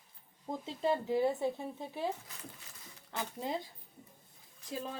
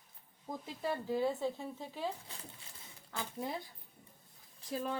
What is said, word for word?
প্রত্যেকটা ড্রেস এখান থেকে আপনার সেলোয়ার